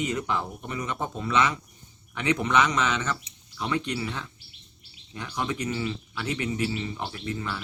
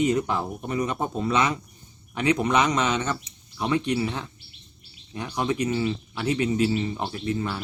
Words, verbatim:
หรือเปล่าก็ไม่รู้ครับเพราะผมล้างอันนี้ผมล้างมานะครับเขาไม่กินนะฮะนะฮะเขาไปกินอันที่เป็นดินออกจากดินมา